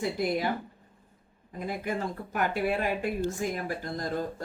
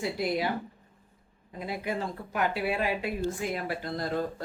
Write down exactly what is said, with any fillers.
Set ചെയ്യാം. അങ്ങനെയൊക്കെ നമുക്ക് പാർട്ടി വെയർ ആയിട്ട് യൂസ് ചെയ്യാൻ പറ്റുന്ന ഒരു